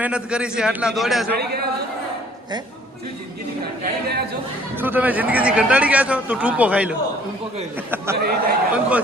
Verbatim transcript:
મહેનત કરી છે, આટલા દોડ્યા છો હે? શું તમે જિંદગીથી કંટાળી ગયા છો? તો ટૂંપો ખાઈ લો, પંખો